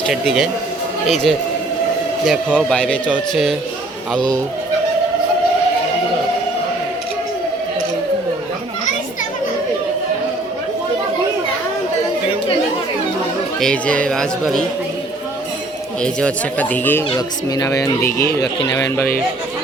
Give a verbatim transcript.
এর দিকে এই যে দেখো বাইরে চলছে আলু, এই যে রাজবাড়ি, এই যে হচ্ছে একটা দিঘি, লক্ষ্মীনারায়ণ দিঘি, লক্ষ্মীনারায়ণ বাড়ির